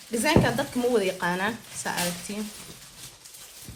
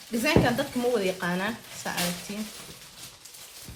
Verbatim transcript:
design-kan dadka ma wada yaqaanaan saa aragtiin